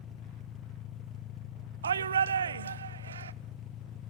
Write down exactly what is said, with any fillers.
Are you ready?